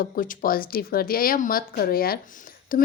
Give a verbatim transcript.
सब कुछ पॉजिटिव कर दिया, या मत करो यार।